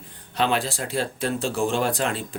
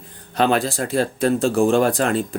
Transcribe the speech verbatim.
हा माझ्यासाठी अत्यंत गौरवाचा आणि